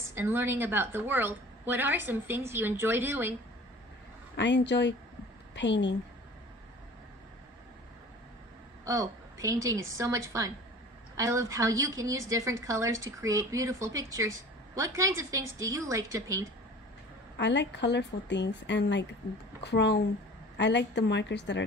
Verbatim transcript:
and learning about the world, what are some things you enjoy doing? I enjoy painting. Oh, painting is so much fun. I love how you can use different colors to create beautiful pictures. What kinds of things do you like to paint? I like colorful things and like chrome. I like the markers that are